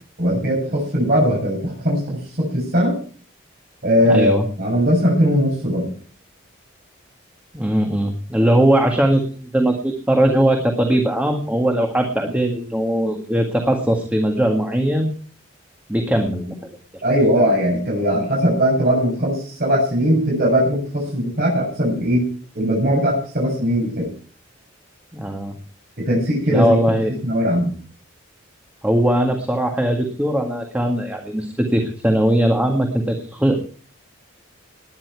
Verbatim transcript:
وبعد كده التخصص اللي بعده وهكذا، بتاخد خمس تخصصات في السنه. آه ايوه. على مدار سنتين ونص برضه. امم اللي هو عشان لما تتخرج هو كطبيب عام، هو لو حاب بعدين انه يتخصص في مجال معين بيكمل مثلا. ايوه اه، يعني انت على حسب بقى، انت بعد ما تخلص السبع سنين تبدا بقى تاخد التخصص بتاعك على حسب ايه المجموع بتاعك في السبع سنين اللي فاتوا. آه. بتنسيق لا كده زي والله، الثانويه العامه. هو انا بصراحه يا دكتور انا كان يعني نسبتي في الثانويه العامه كنت أدخل